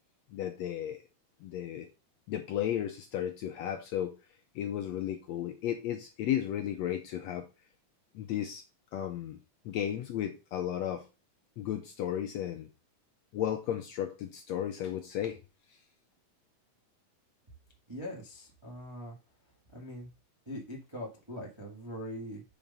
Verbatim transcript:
that the the the players started to have. So it was really cool. It, it's it is really great to have these um, games with a lot of good stories and well constructed stories, I would say. Yes, uh, I mean, it, it got like a very